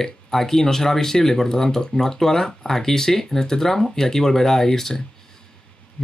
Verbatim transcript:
aquí no será visible, por lo tanto no actuará, aquí sí, en este tramo, y aquí volverá a irse.